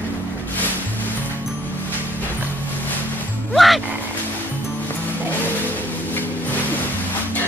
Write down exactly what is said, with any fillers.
What?